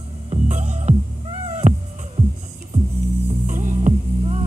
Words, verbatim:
(no speech)